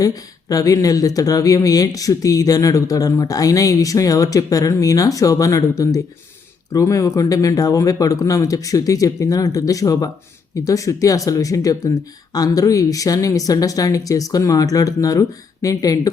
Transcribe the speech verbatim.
రవిని నిలదీస్తాడు. రవి ఏమో ఏంటి శృతి ఇదని అడుగుతాడు అనమాట. అయినా ఈ విషయం ఎవరు చెప్పారని మీనా శోభని అడుగుతుంది. రూమ్ ఇవ్వకుంటే మేము డాబాపై పడుకున్నామని చెప్పి శృతి చెప్పిందని అంటుంది శోభ. దీంతో శృతి అసలు విషయం చెప్తుంది. అందరూ ఈ విషయాన్ని మిస్అండర్స్టాండింగ్ చేసుకొని మాట్లాడుతున్నారు. నేను టెంట్